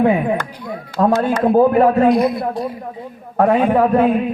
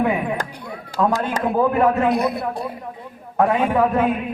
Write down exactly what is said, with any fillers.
में हमारी कंबो बिरादरी, अराई बिरादरी